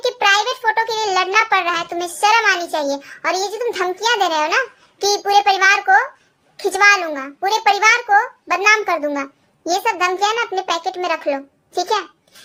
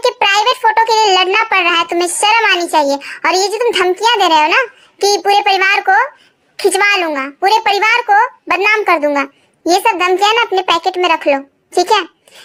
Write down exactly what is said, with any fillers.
के private photo के लिए लड़ना पड़ रहा है, तुम्हें शर्म आनी चाहिए। और ये जो तुम धमकियां दे रहे हो ना कि पूरे परिवार को खिंचवा लूंगा, पूरे परिवार को बदनाम कर दूंगा, ये सब धमकियां ना अपने पैकेट में रख लो, ठीक है।